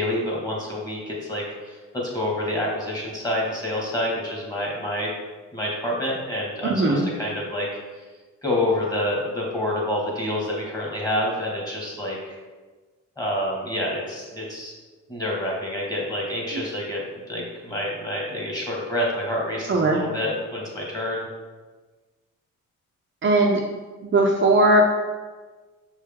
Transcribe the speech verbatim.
daily, but once a week, it's like, let's go over the acquisition side, the sales side, which is my my my department, and I'm supposed to Mhm. kind of like go over the the board of all the deals that we currently have, and it's just like, um, yeah, it's it's nerve wracking. I get like anxious. I get like my my I get short of breath. My heart races a Sure. little bit when it's my turn. And before